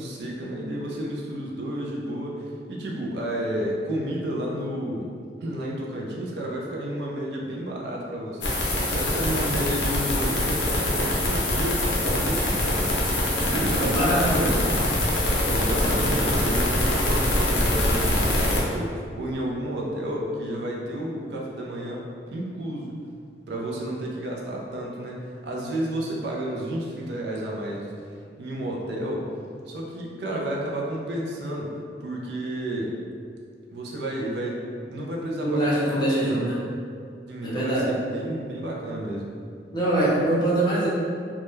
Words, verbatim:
seca, né? E daí você mistura os dois de boa. E tipo, é, comida lá no. Lá em Tocantins, cara, vai ficar em uma média bem barata pra você. Vai ficar em uma média de. Ou em algum hotel que já vai ter o café da manhã incluso, pra você não ter que gastar tanto, né? Às vezes você paga uns vinte, trinta reais a mais em um hotel, só que, cara, vai acabar compensando, porque você vai, vai não vai precisar Não pagar. gasta com destino, né? Sim, É então vai verdade. ser bem, bem bacana mesmo. Não, é, o meu plano é mais